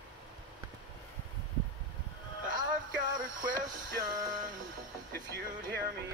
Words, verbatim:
I've got a question, if you'd hear me